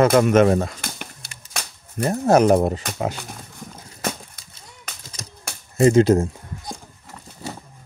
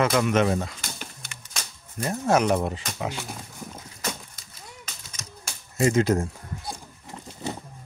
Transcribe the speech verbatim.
ঠকান যাবে না, আল্লাহ ভরসা পাস। এই দুইটা দিন